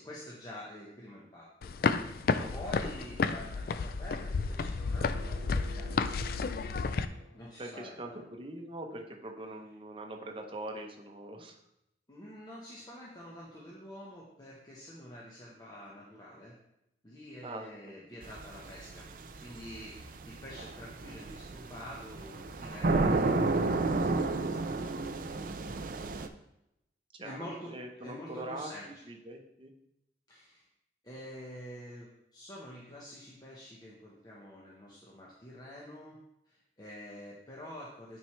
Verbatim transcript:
Questo è già il primo impatto. Poi perché c'è tanto primo, perché proprio non, non hanno predatori, sono... Non si spaventano tanto dell'uomo perché essendo una riserva naturale, lì Ah, è vietata la pesca, quindi il pesce è tranquillo e disturbato, è chiari, molto, eh, è sono molto più colorati, semplice. grigetti. Eh, sono i classici pesci che incontriamo nel nostro Mar Tirreno, eh, però ecco, ad